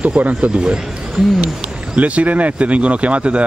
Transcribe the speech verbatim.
quarantadue. Mm. Le sirenette vengono chiamate da